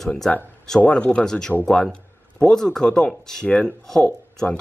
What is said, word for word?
存在。手腕的部分是球冠，脖子可动前后转